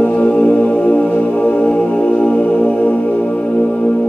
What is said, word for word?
(no speech)